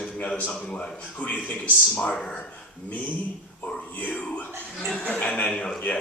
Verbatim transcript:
together something like, who do you think is smarter, me or you? And then you're like, yeah.